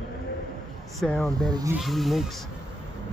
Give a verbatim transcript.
sound that it usually makes.